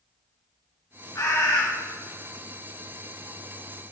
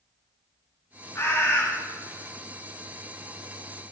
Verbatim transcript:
(no speech)